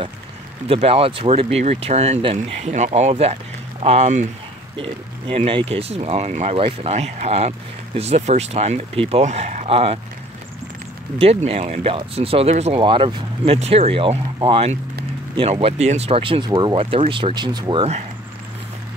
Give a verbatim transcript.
the ballots were to be returned, and you know, all of that. Um, in many cases, well, and my wife and I, uh, this is the first time that people uh, did mail-in ballots, and so there was a lot of material on, you know, what the instructions were, what the restrictions were.